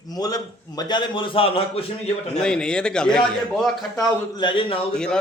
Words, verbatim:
ਮੁੱਲ ਮੱਝਾਂ ਦੇ ਮੁੱਲ ਹਿਸਾਬ ਨਾਲ ਕੁਛ ਨਹੀਂ ਜੇ ਵਟਣਾ ਨਹੀਂ ਨਹੀਂ ਇਹ ਤੇ ਗੱਲ ਹੈ ਇਹ ਜੇ ਬਹੁਤ ਖੱਟਾ ਲੈ ਜੇ ਨਾ ਉਹਦੇ